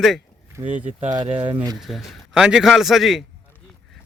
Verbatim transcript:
ਦੇ ਵੇਚ ਤਾਰਿਆ ਮਿਰਚ। ਹਾਂਜੀ ਖਾਲਸਾ ਜੀ